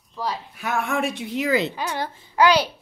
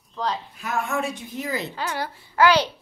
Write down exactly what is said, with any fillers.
What? How, how did you hear it? I don't know. All right.